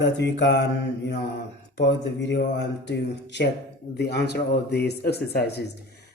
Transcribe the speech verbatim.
that we can, you know, pause the video and to check the answer of these exercises.